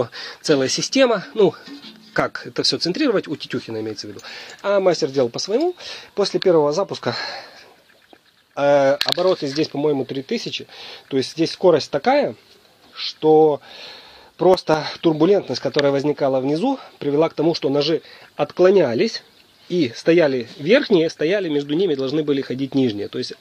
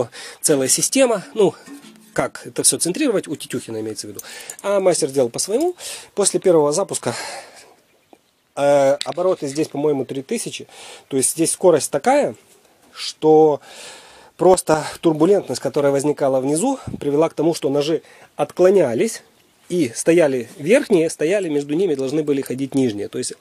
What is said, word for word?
целая система, ну, как это все центрировать, у Тетюхина имеется в виду. А мастер делал по-своему. После первого запуска э, обороты здесь, по-моему, три тысячи. То есть здесь скорость такая, что просто турбулентность, которая возникала внизу, привела к тому, что ножи отклонялись. И стояли верхние, стояли, между ними должны были ходить нижние. То есть